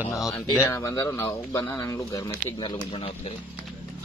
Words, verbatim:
Oh, antina na bandaro na uban ang lugar may signal ng burnout diri.